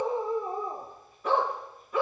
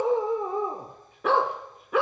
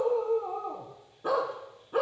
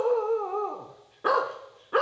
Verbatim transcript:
(no speech)